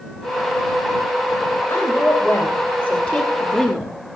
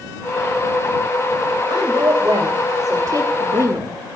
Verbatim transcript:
I knew it well, so keep dreaming.